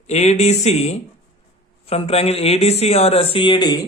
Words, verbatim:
A D C from triangle A D C or C A D